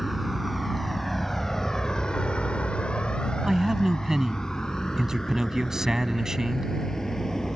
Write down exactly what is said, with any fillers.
"I have no penny," answered Pinocchio, sad and ashamed.